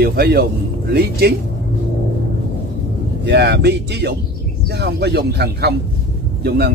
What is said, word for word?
đều phải dùng lý trí và bi trí dũng, chứ không có dùng thần không. Dùng thần